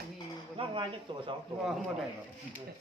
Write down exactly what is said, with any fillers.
ล่างวานจะตัวสองตัวบ่ได้หรอก